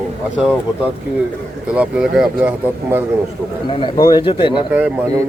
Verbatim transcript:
असं होतात की त्याला आपल्याला काय आपल्या हातात मार्ग नसतो. नाही भाऊ ह्याच्यात आहे ना काय मानव